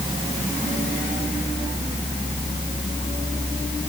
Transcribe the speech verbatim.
(no speech)